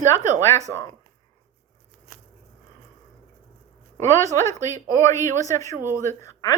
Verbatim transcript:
not gonna last long. Most likely, or he was sexual. I'm